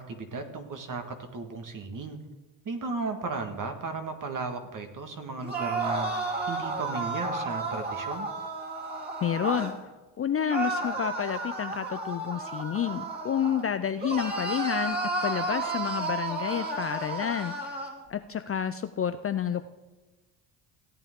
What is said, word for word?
Aktibidad tungkol sa katutubong sining. May mga paraan ba para mapalawak pa ito sa mga lugar na hindi pamilyar sa tradisyon? Meron. Una, mas mapapalapit ang katutubong sining kung dadalhin ang palihan at palabas sa mga barangay at paaralan at saka suporta ng lokal